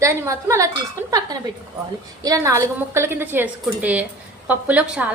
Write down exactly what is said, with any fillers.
దాన్ని మాత్రం అలా తీసుకుని పక్కన పెట్టుకోవాలి. ఇలా నాలుగు ముక్కల కింద చేసుకుంటే పప్పులోకి చాలా